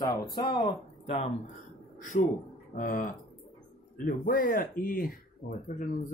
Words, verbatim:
Цао Цао, там Шу э, Любея и... Ой, как же называется?